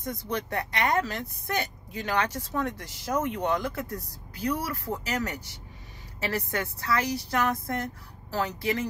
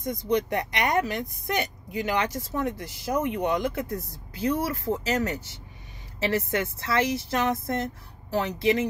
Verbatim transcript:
This is what the admin sent. You know, I just wanted to show you all. Look at this beautiful image. And it says Tyus Johnson on getting